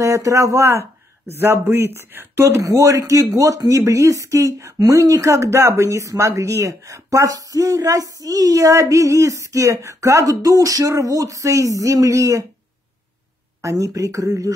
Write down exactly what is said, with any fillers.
Трава забыть тот горький год неблизкий мы никогда бы не смогли. По всей России обелиски, как души рвутся из земли. Они прикрыли